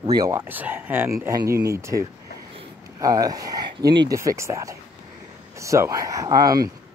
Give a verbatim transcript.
realize, and and you need to uh, you need to fix that. So um,